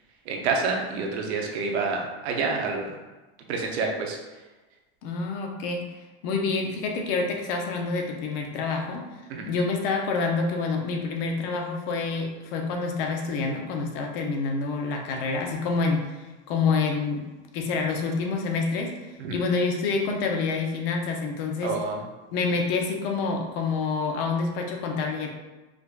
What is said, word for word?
en casa y otros días que iba allá al presencial, pues. Ah, okey, muy bien. Fíjate que ahorita que estabas hablando de tu primer trabajo, Ujú. yo me estaba acordando que, bueno, mi primer trabajo fue fue cuando estaba estudiando, cuando estaba terminando la carrera, así como en como en, ¿qué será?, los últimos semestres. Y Ujú. bueno, yo estudié contabilidad y finanzas, entonces Oh. me metí así como como a un despacho contable